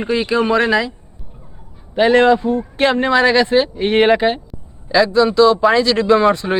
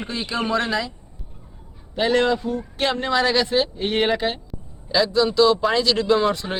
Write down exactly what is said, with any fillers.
কেউ মরে নাই, তাইলে বাপু কেমনে মারা গেছে এই এলাকায়? একজন তো পানিতে ডুবে মারছিল